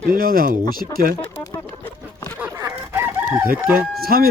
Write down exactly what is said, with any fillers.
일 년에 한 오십 개? 한 백 개? 삼 일